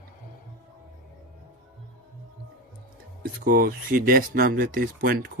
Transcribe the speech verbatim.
इसको C dash नाम देते हैं इस पॉइंट को।